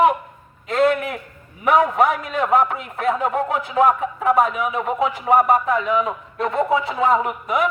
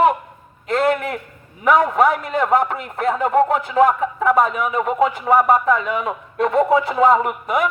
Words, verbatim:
Ele não vai me levar para o inferno. Eu vou continuar trabalhando, eu vou continuar batalhando, eu vou continuar lutando.